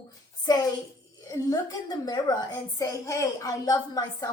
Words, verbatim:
say, look in the mirror and say, hey, I love myself